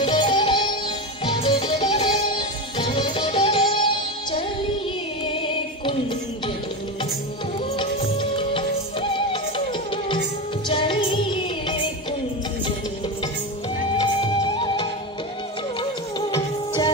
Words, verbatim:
(no speech)